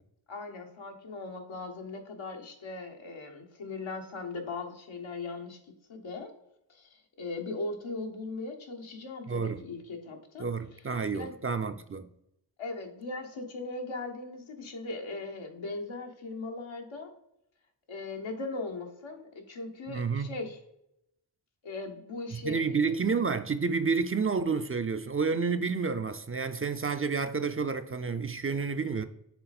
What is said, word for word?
Aynen, sakin olmak lazım. Ne kadar işte e, sinirlensem de, bazı şeyler yanlış gitse de e, bir orta yol bulmaya çalışacağım tabii ki Doğru. ilk etapta. Doğru. Daha iyi Ya olur. Daha mantıklı. evet, diğer seçeneğe geldiğimizde de şimdi e, benzer firmalarda e, neden olmasın? E, Çünkü Hı hı. şey e, bu Senin işi bir birikimin var. Ciddi bir birikimin olduğunu söylüyorsun. O yönünü bilmiyorum aslında. Yani seni sadece bir arkadaş olarak tanıyorum. İş yönünü bilmiyorum.